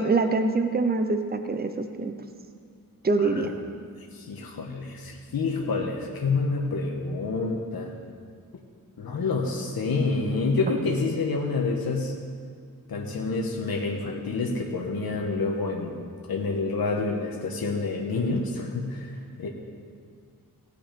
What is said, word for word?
La canción que más destaque de esos tiempos, yo diría. Híjoles, híjoles, qué buena pregunta. No lo sé, ¿eh? Yo creo que sí sería una de esas canciones mega infantiles que ponían luego en, en el radio, en la estación de niños. Eh,